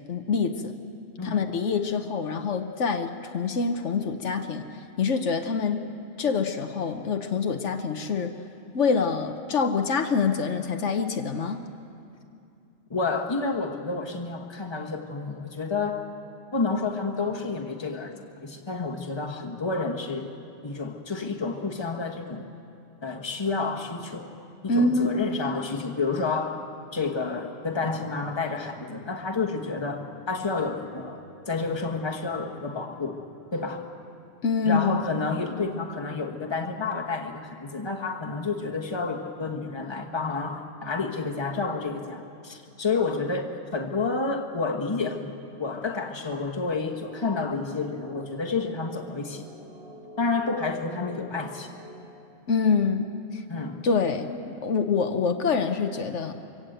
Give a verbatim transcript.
例子，他们离异之后，然后再重新重组家庭，你是觉得他们这个时候那个重组家庭是为了照顾家庭的责任才在一起的吗？我因为我觉得我身边我看到一些朋友，我觉得不能说他们都是因为这个而在一起，但是我觉得很多人是一种就是一种互相的这种呃需要需求，一种责任上的需求。比如说这个一个单亲妈妈带着孩子，那她就是觉得她需要有一个在这个社会她需要有一个保护，对吧？嗯。然后可能有对方可能有一个单亲爸爸带着一个孩子，那他可能就觉得需要有一个女人来帮忙打理这个家，照顾这个家。所以我觉得很多我理解我的感受，我周围所看到的一些人，我觉得这是他们走到一起，当然不排除他们有爱情。嗯嗯，对，我我我个人是觉得，